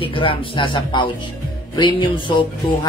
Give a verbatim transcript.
grams nasa pouch. Premium soap two